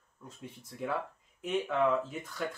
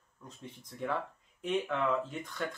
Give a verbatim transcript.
on se méfie de ce gars-là. Et euh, il est très